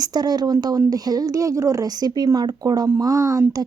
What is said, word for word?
ಈ ಥರ ಇರುವಂಥ ಒಂದು ಹೆಲ್ದಿಯಾಗಿರೋ ರೆಸಿಪಿ ಮಾಡಿಕೊಡಮ್ಮ ಅಂತ